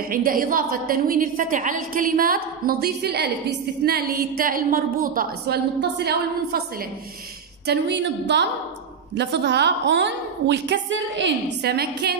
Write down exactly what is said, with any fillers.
عند إضافة تنوين الفتح على الكلمات نضيف الألف باستثناء للتاء المربوطة سواء المتصلة أو المنفصلة. تنوين الضم لفظها أون والكسر إن، سمكن